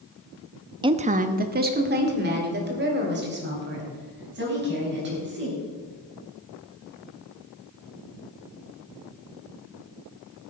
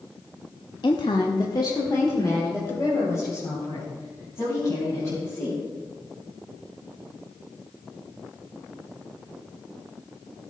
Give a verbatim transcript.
In time the fish complained to Manu that the river was too small for it, so he carried it to the sea.